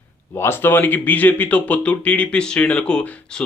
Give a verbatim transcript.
వాస్తవానికి బీజేపీతో పొత్తు టీడీపీ శ్రేణులకు